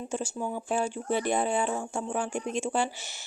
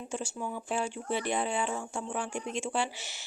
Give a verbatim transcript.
terus mau ngepel juga di area ruang tamu rantai begitu kan.